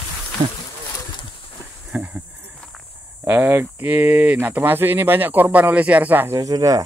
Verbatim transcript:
Oke, nah termasuk ini banyak korban oleh si Arsah, saudara.